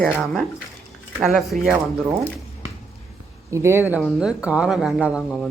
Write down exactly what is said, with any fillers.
சேராமல் நல்லா ஃப்ரீயாக வந்துடும். இதே இதில் வந்து காரம் வேண்டாதவங்க வந்து